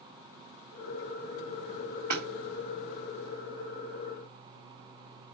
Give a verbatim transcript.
(no speech)